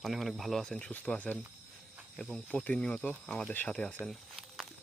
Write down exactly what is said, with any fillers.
অনেক অনেক ভালো আছেন, সুস্থ আছেন এবং প্রতিনিয়ত আমাদের সাথে আছেন।